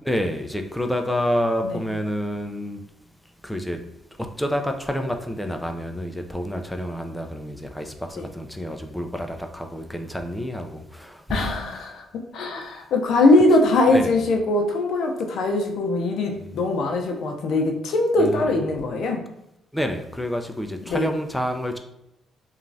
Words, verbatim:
네, 이제 그러다가 네. 보면은 그 이제 어쩌다가 촬영 같은 데 나가면은 이제 더운 날 촬영을 한다 그러면 이제 아이스박스 같은 거 챙겨가지고 물 바라라락 하고 괜찮니? 하고 관리도 다 네. 해주시고 통보력도 다 해주시고 뭐 일이 너무 많으실 것 같은데 이게 팀도 음. 따로 있는 거예요? 네네. 그래가지고 이제 네. 촬영장을